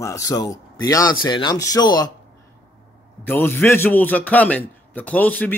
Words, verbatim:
Wow, so Beyonce, and I'm sure those visuals are coming. The closer